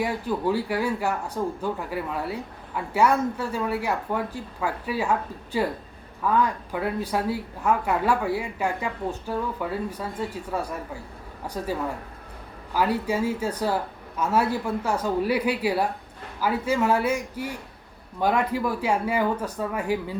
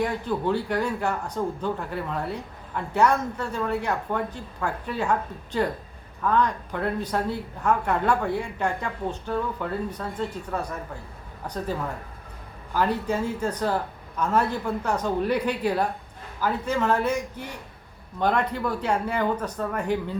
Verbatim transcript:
याची होळी करेन का असं उद्धव ठाकरे म्हणाले. आणि त्यानंतर ते म्हणाले की अफवांची फॅक्टरी हा पिक्चर हा फडणवीसांनी हा काढला पाहिजे आणि त्याच्या पोस्टरवर फडणवीसांचं चित्र असायला पाहिजे असं ते म्हणाले. आणि त्यांनी त्याचं अनाजीपंत असा उल्लेखही केला आणि ते म्हणाले की मराठीवरती अन्याय होत असताना हे मिन